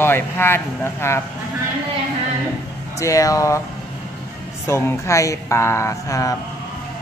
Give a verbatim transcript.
ร้อยพันนะครับอาหารเลยฮะเจลสมไข่ปลาครับ